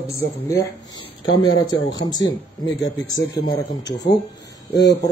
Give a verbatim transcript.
بزاف مليح. الكاميرا تاعو خمسين ميجا بكسل كما راكم تشوفوا.